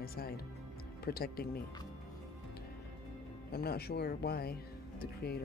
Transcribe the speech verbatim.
my side, protecting me. I'm not sure why the creator